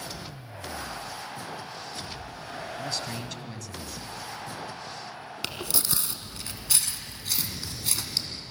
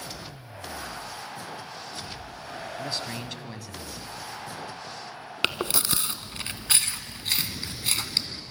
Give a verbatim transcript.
What a strange coincidence.